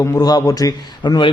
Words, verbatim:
முருகா போற்றி அப்படின்னு